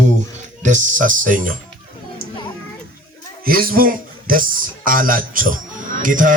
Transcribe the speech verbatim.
ደስ አሰኘው፣ ህዝቡ ደስ አላቸው። ጌታ